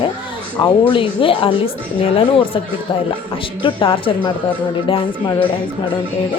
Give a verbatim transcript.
ಅವಳಿಗೆ ಅಲ್ಲಿ ನೆಲನೂ ಒರ್ಸೋಕ್ಕೆ ಬಿಡ್ತಾಯಿಲ್ಲ, ಅಷ್ಟು ಟಾರ್ಚರ್ ಮಾಡ್ತಾರೆ ನೋಡಿ. ಡ್ಯಾನ್ಸ್ ಮಾಡೋ ಡ್ಯಾನ್ಸ್ ಮಾಡೋ ಅಂತ ಹೇಳಿ